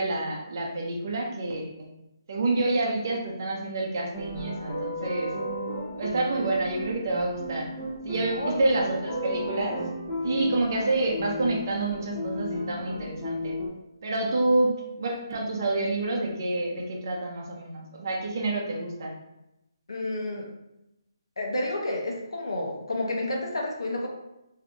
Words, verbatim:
la, la película que según yo ya vi que hasta están haciendo el casting y eso, entonces va a estar muy buena, yo creo que te va a gustar. Si ya viste las otras películas, sí, como que hace, vas conectando muchas cosas y está muy interesante. Pero tú, bueno, tus audiolibros, ¿de qué, de qué tratan más o menos? O sea, ¿qué género te gusta? Mm, eh, te digo que es como, como que me encanta estar descubriendo